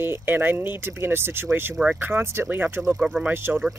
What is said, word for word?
and I need to be in a situation where I constantly have to look over my shoulder.